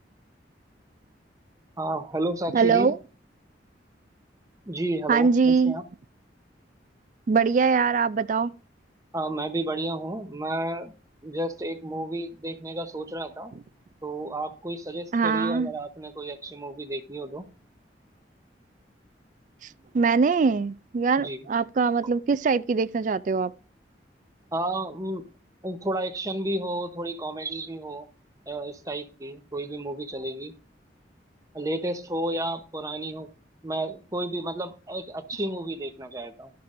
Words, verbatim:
हाँ, हेलो साक्षी हेलो। जी। जी हेलो। हाँ जी। कैसे हैं आप? बढ़िया यार, आप बताओ। हाँ, मैं भी बढ़िया हूँ। मैं जस्ट एक मूवी देखने का सोच रहा था, तो आप कोई सजेस्ट करिए हाँ, अगर आपने कोई अच्छी मूवी देखी हो तो। मैंने यार, जी। आपका मतलब किस टाइप की देखना चाहते हो आप? हाँ, हम्म, थोड़ा एक्शन भी हो, थोड़ी कॉमेडी भी हो। अ, इस टाइप की कोई भी मूवी चलेगी। लेटेस्ट हो या पुरानी हो। मैं कोई भी मतलब एक अच्छी मूवी देखना चाहता हूँ।